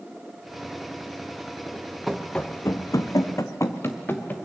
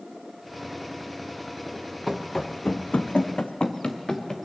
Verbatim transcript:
(no speech)